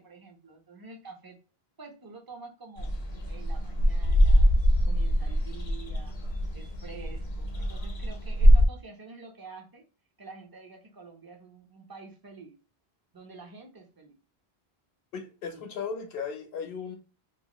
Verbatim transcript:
por ejemplo. Entonces el café, pues tú lo tomas como en la mañana, comienza el día, es fresco. Entonces creo que esa asociación es lo que hace que la gente diga que Colombia es un, un país feliz, donde la gente es feliz. Oye, he escuchado de que hay, hay un,